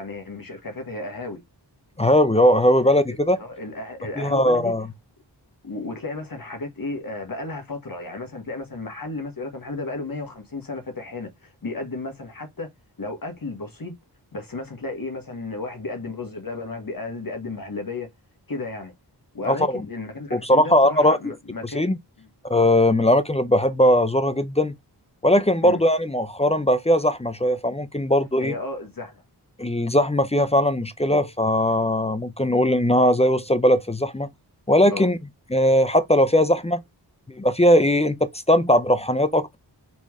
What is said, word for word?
يعني مش الكافيهات، هي قهاوي. قهاوي، اه قهاوي بلدي كده. اه القه- القهاوي بلدي. فيها. و- وتلاقي مثلا حاجات ايه، آه، بقالها فتره، يعني مثلا تلاقي مثلا محل، مثلا يقول لك المحل ده بقاله مية وخمسين سنه فاتح هنا، بيقدم مثلا حتى لو اكل بسيط، بس مثلا تلاقي ايه، مثلا واحد بيقدم رز بلبن، واحد بيقدم بيقدم مهلبيه كده يعني. اه طبعا. واماكن المكان بتاع الحسين ده وبصراحة أنا بصراحه رأيي م- في مكان. الحسين آه، من الأماكن اللي بحب أزورها جدا. ولكن برضو مم. يعني مؤخرا بقى فيها زحمة شوية، فممكن برضو هي إيه، اه الزحمه. الزحمة فيها فعلا مشكلة، فممكن نقول إنها زي وسط البلد في الزحمة. اه ولكن آه، حتى لو فيها زحمة بيبقى فيها إيه، أنت بتستمتع بروحانيات أكتر.